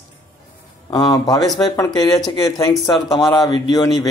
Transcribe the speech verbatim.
ભાવેશભાઈ પણ કહી રહ્યા છે કે થેન્ક્સ સર, તમારા વિડીયોની